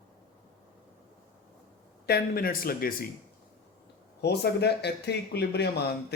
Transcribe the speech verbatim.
ten minutes ਲੱਗੇ ਸੀ। ਹੋ ਸਕਦਾ ਇੱਥੇ ਇਕੁਇਲਿਬਰੀਅਮ ਆਉਣ